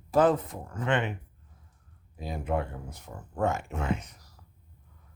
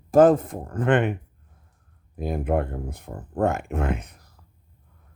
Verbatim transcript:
both form, right? The androgynous form. Right, right.